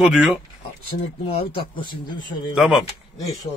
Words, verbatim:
o diyor. Sinekli mavi takla singiri söyleyeyim. Tamam. Neyse o.